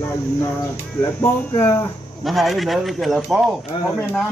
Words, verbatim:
là là bố cái nó hay cái nữa là bố có bên